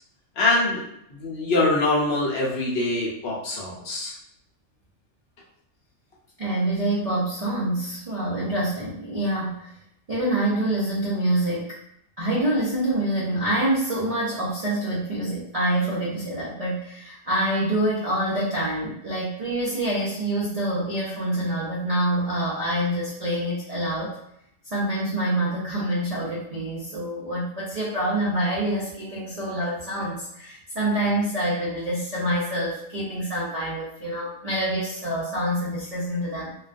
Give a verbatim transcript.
and your normal everyday pop songs. Everyday pop songs. Wow, interesting. Yeah, even I do listen to music. I do listen to music. I am so much obsessed with music. I forget to say that, but I do it all the time. Like previously, I used to use the earphones and all, but now uh, I'm just playing it aloud. Sometimes my mother come and shout at me. So what? What's your problem? Why are you just keeping so loud sounds? Sometimes I will just myself keeping some kind of you know melodious uh, songs and just listen to them.